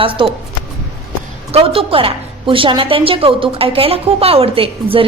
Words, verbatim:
असतो. कौतुक करा. पुरुषांना त्यांचे कौतुक ऐकायला खूप आवडते. जरी